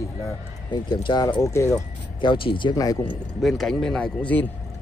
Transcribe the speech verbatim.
Là mình kiểm tra là ok rồi. Keo chỉ chiếc này cũng bên cánh bên này cũng zin.